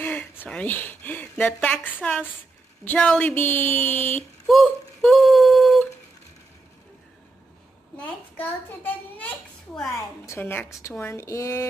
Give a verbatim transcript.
sorry, the Texas Jollibee. Woo woo. Let's go to the next one. So next one is